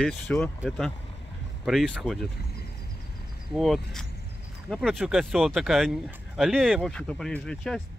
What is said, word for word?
Здесь все это происходит. Вот. Напротив костела такая аллея, в общем-то, проезжая часть.